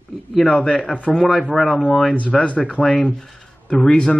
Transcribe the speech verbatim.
you know, they, from what I've read online, Zvezda claim the reason